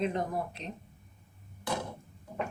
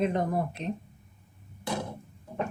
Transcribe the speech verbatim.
ഉണ്ടോ നോക്കേ.